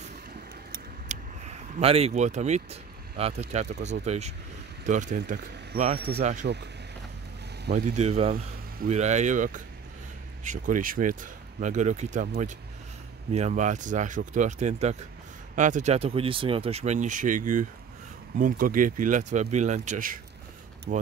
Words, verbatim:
Már rég voltam itt, láthatjátok, azóta is történtek változások, majd idővel újra eljövök, és akkor ismét megörökítem, hogy milyen változások történtek. Láthatjátok, hogy iszonyatos mennyiségű munkagép, illetve billentyűs